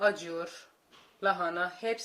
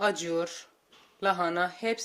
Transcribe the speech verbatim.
acur, lahana hepsi